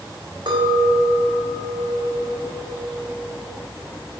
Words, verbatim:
(no speech)